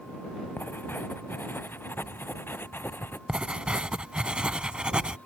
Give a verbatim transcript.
(no speech)